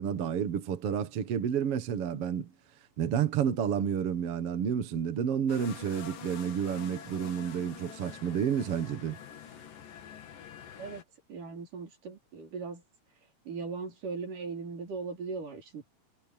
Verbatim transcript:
dair bir fotoğraf çekebilir mesela. Ben neden kanıt alamıyorum yani, anlıyor musun? Neden onların söylediklerine güvenmek durumundayım? Çok saçma değil mi sence de? Evet, yani sonuçta biraz yalan söyleme eğiliminde de olabiliyorlar işin